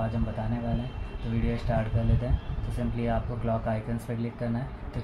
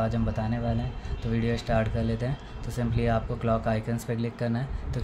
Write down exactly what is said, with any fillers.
आज हम बताने वाले हैं, तो वीडियो स्टार्ट कर लेते हैं। तो सिंपली आपको क्लॉक आइकन्स पे क्लिक करना है। तो